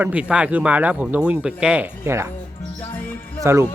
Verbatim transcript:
มันผิดพลาดคือมาแล้วผมต้องวิ่งไปแก้เนี่ยแหละสรุป